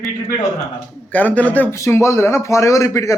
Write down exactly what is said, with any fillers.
Repeat होत राहणार, कारण त्याला ते सिम्बॉल दिला ना फॉर एव्हर रिपीट.